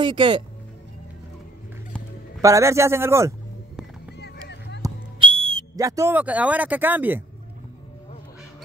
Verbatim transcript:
y que para ver si hacen el gol. Ya estuvo, ahora que cambie.